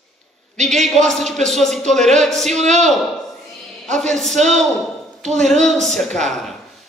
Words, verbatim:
Ninguém gosta de pessoas intolerantes, sim ou não? Sim. Aversão, tolerância, cara.